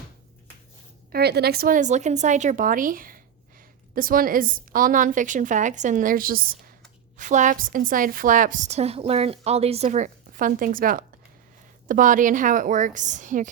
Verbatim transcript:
All right, the next one is Look Inside Your Body. This one is all nonfiction facts, and there's just flaps inside flaps to learn all these different fun things about the body and how it works. You